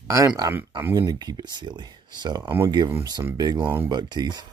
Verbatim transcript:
I'm I'm I'm gonna keep it silly. So I'm gonna give them some big long buck teeth.